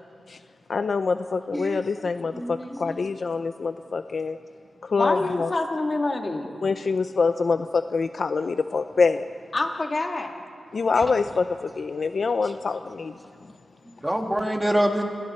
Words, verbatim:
I know motherfucking well this ain't motherfucking Quadija on this motherfucking club. Why you talking to me like that? When she was supposed to motherfucking be calling me the fuck back. I forgot. You always fucking forgetting. If you don't want to talk to me, don't bring that up.